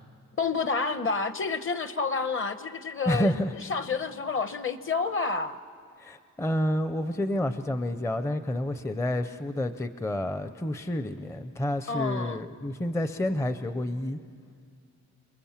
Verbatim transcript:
公布答案吧，这个真的超纲了，这个这个上学的时候老师没教吧？嗯，我不确定老师教没教，但是可能我写在书的这个注释里面，他是嗯，鲁迅在仙台学过医。